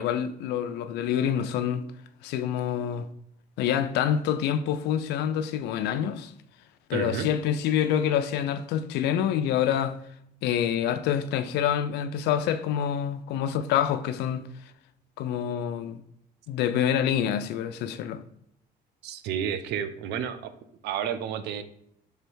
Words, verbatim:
igual lo- los deliveries no son así como, no llevan tanto tiempo funcionando así como en años, pero sí Ujú. al principio creo que lo hacían hartos chilenos y ahora eh, hartos extranjeros han, han empezado a hacer como, como esos trabajos que son como de primera línea, así por así decirlo. Sí, es que, bueno, ahora como te